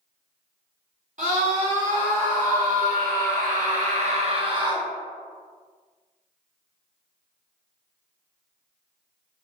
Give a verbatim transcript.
(no speech)